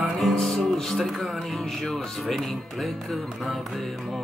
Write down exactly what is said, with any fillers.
Ani jsou strkaný, že jo, zvený plekam na vémo.